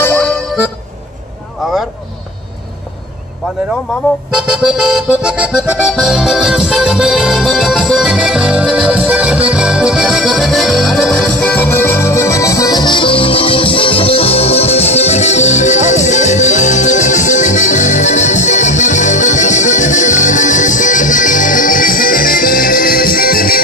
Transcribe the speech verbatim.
A ver. Banderón, vamos.